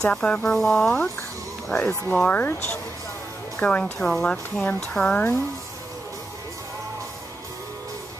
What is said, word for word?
step over log that is large, going to a left-hand turn.